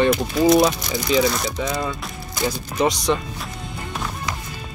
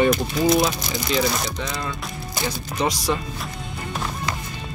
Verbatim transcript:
Joku pulla, en tiedä mikä tää on. Ja sitten tossa